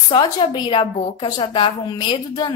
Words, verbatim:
Só de abrir a boca já dava um medo danado.